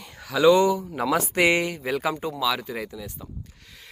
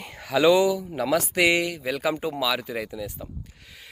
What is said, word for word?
Hello నమస్తే, welcome to Maruti రైతు నేస్తం.